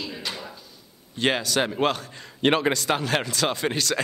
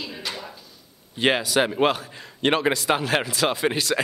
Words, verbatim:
Yeah, same. Well, you're not going to stand there until I finish